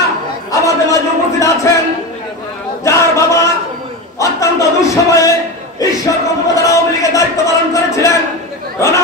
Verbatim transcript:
আমাদের মাঝে উপস্থিত আছেন যার বাবা অত্যন্ত দুঃসময়ে ঈশ্বর কর্মকর্তা আওয়ামী লীগের দায়িত্ব পালন করেছিলেন।